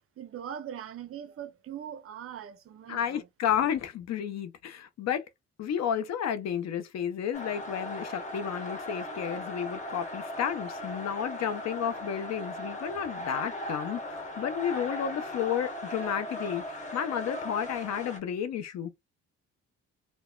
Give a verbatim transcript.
The dog ran away for two hours. Oh my I god. can't breathe. But we also had dangerous phases, like when Shaktiman would save kids, we would copy stunts, not jumping off buildings. We were not that dumb, but we rolled on the floor dramatically. My mother thought I had a brain issue.